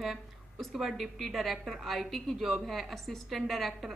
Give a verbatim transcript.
है। उसके बाद डिप्टी डायरेक्टर आईटी की जॉब है, असिस्टेंट डायरेक्टर